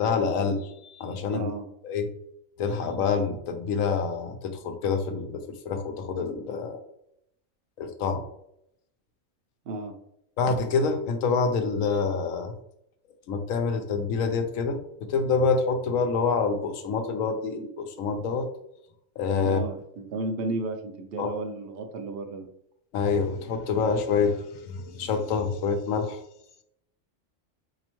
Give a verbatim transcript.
ده على الأقل علشان اه. ال- إيه تلحق بقى التتبيلة تدخل كده في ال- في الفراخ وتاخد ال- الطعم. اه. بعد كده انت بعد ال ما بتعمل التتبيلة ديت كده بتبدأ بقى تحط بقى اللي هو على البقسماط اللي هو دي البقسماط دوت. اه. اه بتعمل البانيه بقى عشان تديها اللي هو آه، الغطا اللي بره ده. ايوه تحط بقى شوية شطة شوية ملح